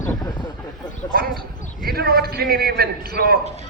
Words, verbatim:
Und you do not clean even throw